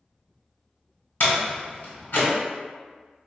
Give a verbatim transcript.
(no speech)